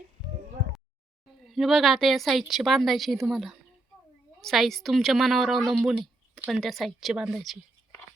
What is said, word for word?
बघा आता या साईजची बांधायची तुम्हाला. साईज तुमच्या मनावर अवलंबून आहे, पण त्या साईजची बांधायची.